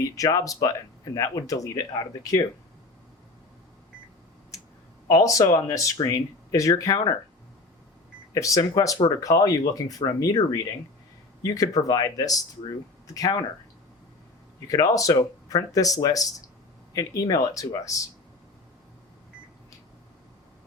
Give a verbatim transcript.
the Jobs button, and that would delete it out of the queue. Also on this screen is your counter. If SimQuest were to call you looking for a meter reading, you could provide this through the counter. You could also print this list and email it to us.